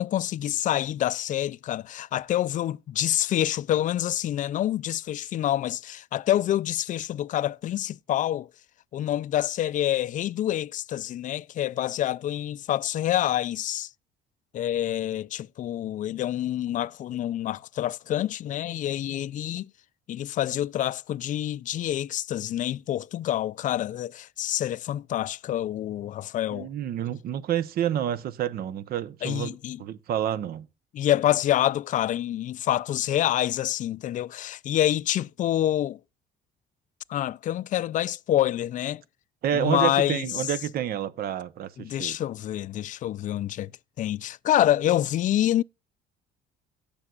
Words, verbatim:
não consegui sair da série, cara, até eu ver o desfecho, pelo menos assim, né? Não o desfecho final, mas até eu ver o desfecho do cara principal. O nome da série é Rei do Êxtase, né? Que é baseado em fatos reais. É, tipo, ele é um, narco, um narcotraficante, né? E aí ele, ele fazia o tráfico de, de êxtase, né? Em Portugal. Cara, essa série é fantástica, o Rafael. Hum, eu não, não conhecia, não, essa série, não. Nunca tinha ouvi E, ouvido falar, não. E é baseado, cara, em, em fatos reais, assim, entendeu? E aí, tipo. Ah, porque eu não quero dar spoiler, né? É, onde é que tem, onde é que Mas. tem ela para para assistir? Deixa eu ver, deixa eu ver onde é que tem. Cara, eu vi.